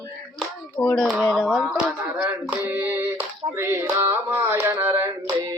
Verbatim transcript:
మూడు వేల రండి శ్రీరామాయణ రండి.